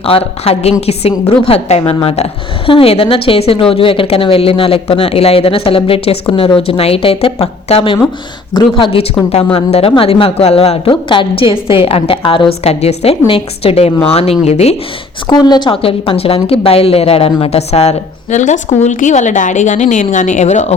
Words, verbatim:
Are hugging kissing group hug time అనమాట. ఏదైనా చేసిన రోజు ఎక్కడికైనా వెళ్ళినా లేకపోయినా ఇలా ఏదైనా సెలబ్రేట్ చేసుకున్న రోజు నైట్ అయితే పక్కా మేము గ్రూప్ హగ్ ఇచ్చుకుంటాము అందరం. అది మాకు అలవాటు. కట్ చేస్తే అంటే ఆ రోజు కట్ చేస్తే నెక్స్ట్ డే మార్నింగ్ ఇది స్కూల్లో చాక్లెట్లు పంచడానికి బయలుదేరాడు అనమాట సార్. జనరల్గా స్కూల్కి వాళ్ళ డాడీ కానీ నేను కానీ ఎవరో